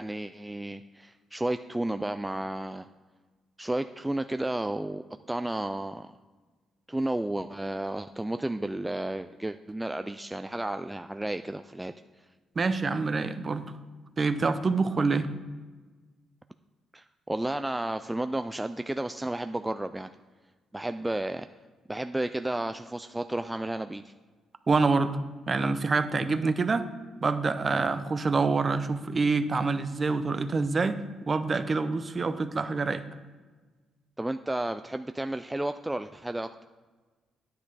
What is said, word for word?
يعني شوية تونة بقى مع شوية تونة كده، وقطعنا تونة وطماطم بالجبنة القريش، يعني حاجة على على الرايق كده في الهادي. ماشي يا عم، رايق برضه. ايه، بتعرف تطبخ ولا ايه؟ والله أنا في المطبخ مش قد كده، بس أنا بحب أجرب يعني. بحب بحب كده أشوف وصفات وأروح أعملها أنا بإيدي. وانا برضه يعني لما في حاجه بتعجبني كده ببدا آه، اخش ادور اشوف ايه اتعمل ازاي وطريقتها ازاي، وابدا كده وادوس فيها وبتطلع حاجه رايقه. طب أنت بتحب تعمل حلو أكتر ولا حادق أكتر؟